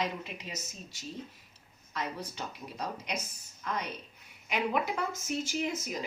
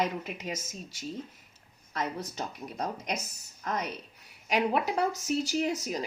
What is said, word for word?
I wrote it here C G. I was talking about S I. And what about C G S unit?